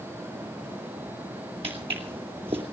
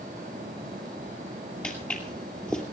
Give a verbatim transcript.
(no speech)